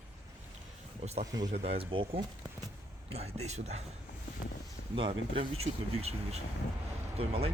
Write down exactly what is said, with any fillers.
Ось так він виглядає збоку. А, йди сюди. Да, він прям відчутно більший, ніж той маленький.